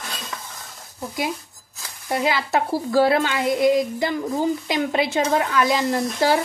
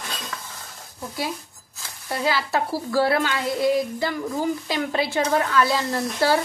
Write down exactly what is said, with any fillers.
okay, तर हे आता खूप गरम आहे, एकदम रूम टेम्परेचरवर आल्यानंतर